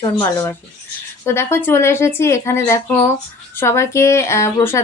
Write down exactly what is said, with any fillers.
ভীষণ ভালোবাসি। তো দেখো চলে এসেছি এখানে, দেখো সবাইকে প্রসাদ